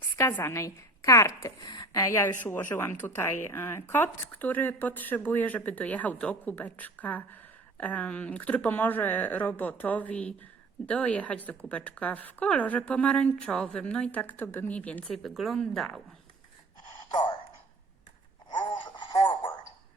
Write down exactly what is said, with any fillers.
wskazanej karty. Ja już ułożyłam tutaj kod, który potrzebuję, żeby dojechał do kubeczka, który pomoże robotowi dojechać do kubeczka w kolorze pomarańczowym. No i tak to by mniej więcej wyglądało.